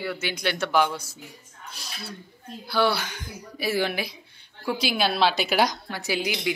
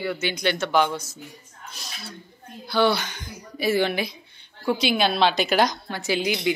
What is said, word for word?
దీంట్లో ఎంత బాగా వస్తుంది. ఇదిగోండి కుకింగ్ అన్నమాట. ఇక్కడ మా చెల్లి